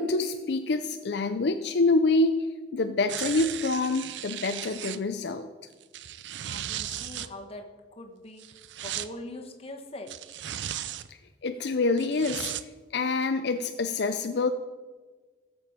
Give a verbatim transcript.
To speak its language in a way, the better you prompt, the better the result. I can see how that could be a whole new skill set. It really is, and it's accessible